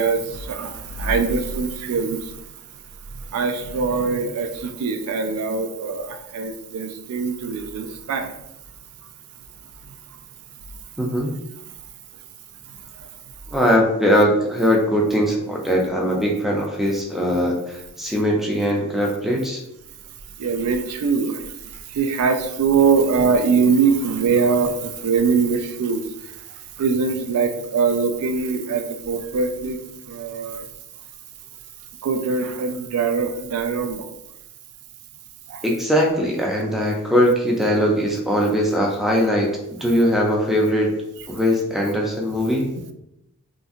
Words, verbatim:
As uh, Anderson films asteroid cities and love uh, has distinct visual style. Mm-hmm. I have uh, heard good things about that. I'm a big fan of his uh, symmetry and color plates. Yeah, me too. He has so uh, unique way of framing the shoes. Isn't like uh, looking at the perfectly uh, coated dior- diorama. Exactly, and the quirky dialogue is always a highlight. Do you have a favorite Wes Anderson movie?